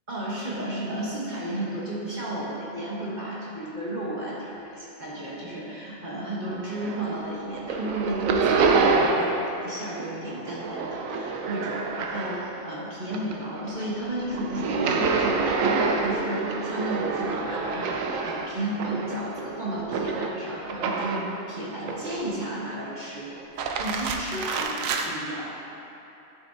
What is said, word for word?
呃，是的是的，素菜也很多，就不像我们那边会把就是一个肉丸这种感感觉就是，呃，很多汁放到那里面，他们那边都是素菜，然后那个馅儿又挺淡淡的那种，然后，呃，皮也很薄，所以他们就是煮出那种蛋液都是像那种非常大的，呃，皮很薄的饺子放到铁板上，然后再用铁板煎一下拿来吃，但是吃法也不一样。